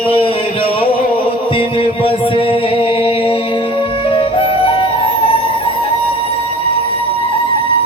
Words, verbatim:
रोतिन बसे